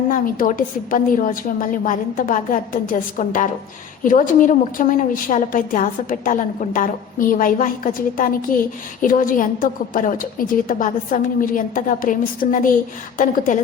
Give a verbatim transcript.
మీ తోటి సిబ్బంది ఈరోజు మిమ్మల్ని మరింత బాగా అర్థం చేసుకుంటారు. ఈరోజు మీరు ముఖ్యమైన విషయాలపై ధ్యాస పెట్టాలనుకుంటారు. మీ వైవాహిక జీవితానికి ఈరోజు ఎంతో గొప్ప రోజు. మీ జీవిత భాగస్వామిని మీరు ఎంతగా ప్రేమిస్తున్నది తనకు తెలుసు.